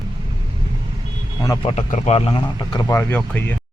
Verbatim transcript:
ਹੁਣ ਆਪਾਂ ਟੱਕਰ ਪਾਰ ਲੰਘਣਾ, ਟੱਕਰ ਪਾਰ ਵੀ ਔਖਾ ਹੀ ਹੈ।